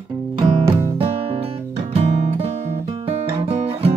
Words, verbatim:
(no speech)